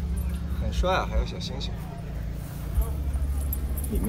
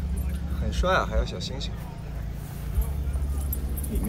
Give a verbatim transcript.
很帅啊，还有小星星。